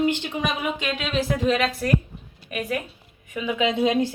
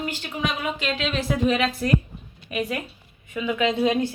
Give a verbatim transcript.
মিষ্টি কুমড়াগুলো কেটে বেছে ধুয়ে রাখছি, এই যে সুন্দর করে ধুয়ে নিছি।